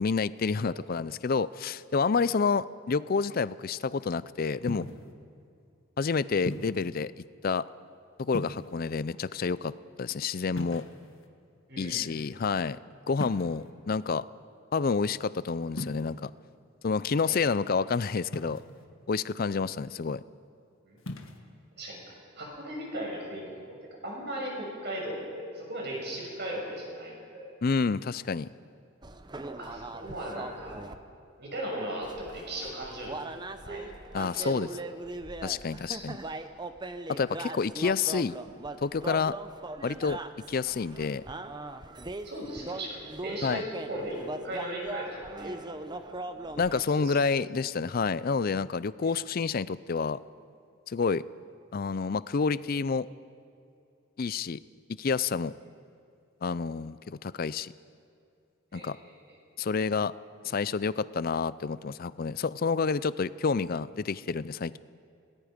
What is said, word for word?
みんな行ってるようなとこなんですけど、でもあんまりその旅行自体僕したことなくて、でも初めてレベルで行ったところが箱根でめちゃくちゃ良かったですね。自然もいいし、はい、ご飯もなんか多分美味しかったと思うんですよね。なんかその気のせいなのか分かんないですけど美味しく感じましたね、すごい。箱根みたいな雰囲気ってか、あんまり北海道ってそこまで歴史深いわけじゃないので、うん、確かに。そうかな、ここはなんか似たようなものがあっても歴史を感じるので、ああ、そうですね、確かに確かに。あとやっぱ結構行きやすい、東京から割と行きやすいんで、はい、なんかそんぐらいでしたね。はい、なのでなんか旅行初心者にとってはすごいあの、まあ、クオリティもいいし行きやすさもあの結構高いし、なんかそれが最初で良かったなーって思ってます、箱根。そ、そのおかげでちょっと興味が出てきてるんで最近。